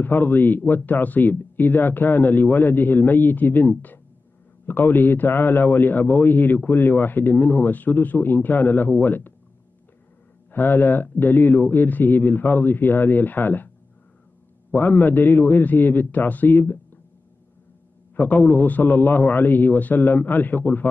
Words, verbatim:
الفرض والتعصيب إذا كان لولده الميت بنت، بقوله تعالى ولأبويه لكل واحد منهما السدس إن كان له ولد. هذا دليل إرثه بالفرض في هذه الحالة. وأما دليل إرثه بالتعصيب فقوله صلى الله عليه وسلم ألحق الفرض